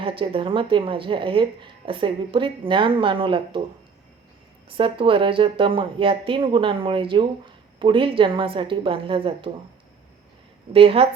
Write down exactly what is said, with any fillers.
ह्याचे धर्म ते माझे आहेत असे विपरीत ज्ञान मानू लागतो. सत्व रज तम या तीन गुणांमुळे जीव पुढील जन्मासाठी बांधला जातो. देहात